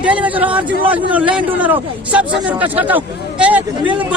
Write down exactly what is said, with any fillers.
television हो, RG watch में हो, लैंड ओनर हो, सबसे मैं रिक्वेस्ट करता हूँ एक मिल